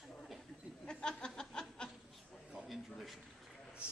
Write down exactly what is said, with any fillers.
Called In Tradition.